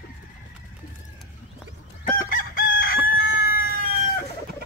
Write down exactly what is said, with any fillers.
(no speech)